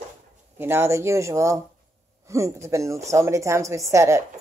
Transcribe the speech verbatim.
You know, the usual. It's been so many times we've said it.